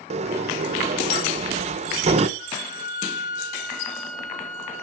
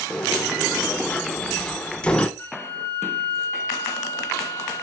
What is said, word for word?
(no speech)